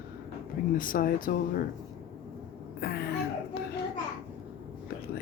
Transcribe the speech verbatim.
Bring the sides over and